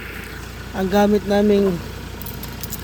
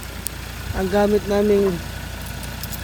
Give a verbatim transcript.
ang gamit naming